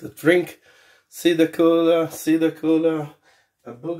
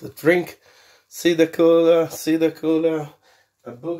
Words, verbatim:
the drink. See the cooler, see the cooler. A boogie.